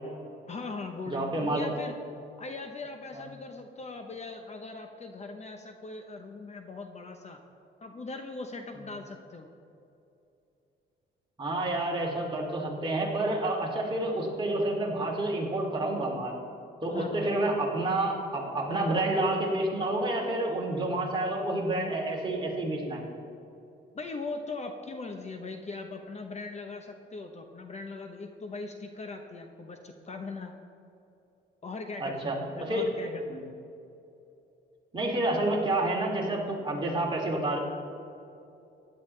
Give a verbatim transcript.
हाँ हाँ जहाँ पे होल्डिंग, मान या लो। फिर या फिर आप ऐसा भी हाँ कर सकते हो आप, या अगर आपके घर में ऐसा कोई रूम है बहुत बड़ा सा, तो आप उधर भी वो सेटअप डाल सकते हो। हाँ यार, ऐसा कर तो सकते हैं, पर अ, अच्छा फिर उस पे जो फिर मैं बाहर से जो इम्पोर्ट कराऊंगा माल, तो हाँ उस पे हाँ। फिर मैं अपना अप, अपना ब्रांड लगा के बेचना होगा, या फिर उन जो वहां से आएगा वही ब्रांड ऐसे ही ऐसे ही बेचना है? भाई वो तो आपकी मर्जी है भाई, कि आप अपना ब्रांड लगा सकते हो तो अपना ब्रांड लगा दो। एक तो भाई स्टिकर आती है, आपको बस चिपका देना है। और क्या करना अच्छा है उसमें, तो फिर और क्या करना है। नहीं, फिर असल में क्या है ना, जैसे अब तुम अब जैसे आप ऐसे बता